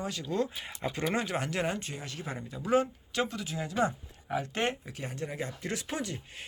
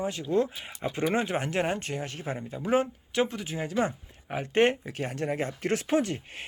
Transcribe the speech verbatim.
하시고 앞으로는 좀 안전한 주행하시기 바랍니다. 물론 점프도 중요하지만 할 때 이렇게 안전하게 앞뒤로 스펀지